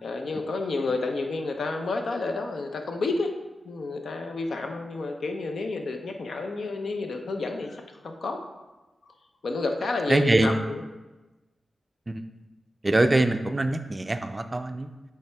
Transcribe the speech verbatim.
Ờ, nhưng mà có nhiều người tại nhiều khi người ta mới tới nơi đó, người ta không biết á, người ta vi phạm thôi, nhưng mà, kiểu như, nếu như được nhắc nhở, nếu nếu như được hướng dẫn thì chắc không có. Mình cũng gặp khá là nhiều Thế trường hợp, thì ừm. ừm, thì đôi khi mình cũng nên nhắc nhẹ họ thôi.